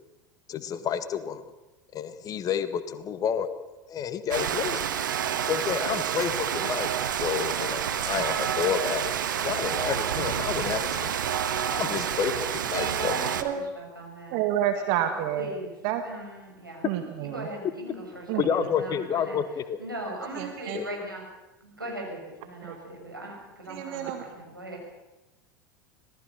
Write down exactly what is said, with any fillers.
to suffice the woman, and he's able to move on. Man, he got it great. So again, I'm grateful tonight. So I am adore that. Why would I ever do it? I would have to. I'm just grateful tonight. Hey, let's stop it. That's yeah. Mm-hmm. You go ahead. You can go first. Well, y'all go ahead. Y'all go ahead. No, I'm going to say it right now. Go ahead, David. And then I'll say it. I'm, I'm, I'm, go ahead.